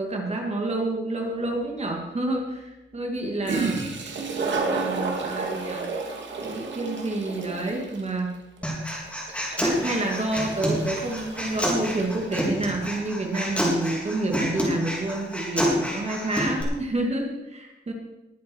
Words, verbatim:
Cảm giác nó lâu lâu lâu thế nhỉ? Hơi bị là là là bị kiêng kỵ đấy, mà hay là do tớ tớ không không rõ môi trường quốc tế thế nào, nhưng như Việt Nam mình thì tốt nghiệp là đi làm được luôn, thì nó hay khá.